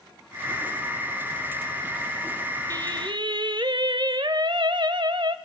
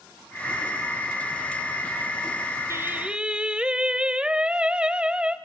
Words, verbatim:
(no speech)